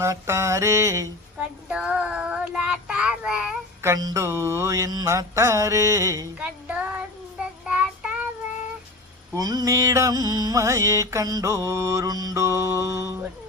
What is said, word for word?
നാട്ടാരെ കണ്ടോ നാട്ടാരെ കണ്ടോ എന്നാട്ടാരെ കണ്ടോ നാട്ടാരെ ഉണ്ണിടമ്മയെ കണ്ടോരുണ്ടോ?